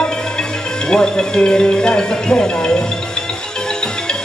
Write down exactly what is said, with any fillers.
ว่าจะเกเรได้สักแค่ไหน